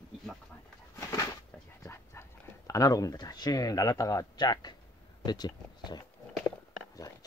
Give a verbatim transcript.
이만큼 하면 되자. 자, 자, 자, 아날로그입니다. 자, 씩 날랐다가 쫙 됐지. 자, 자,